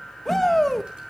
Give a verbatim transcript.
Woo!